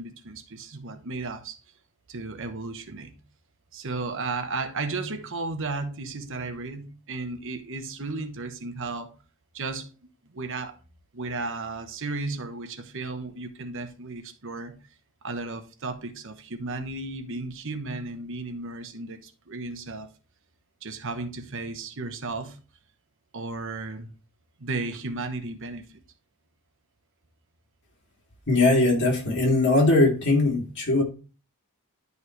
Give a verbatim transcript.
between species, what made us to evolutionate. So uh, I, I just recall that thesis that I read, and it, it's really interesting how just with a with a series or with a film, you can definitely explore a lot of topics of humanity, being human, and being immersed in the experience of just having to face yourself or the humanity benefit. Yeah, yeah, definitely. And another thing too